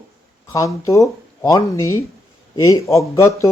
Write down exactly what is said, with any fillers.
ক্ষান্ত হননি এই অজ্ঞাত